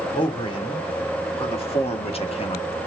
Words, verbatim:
Ogrin for the form which I cannot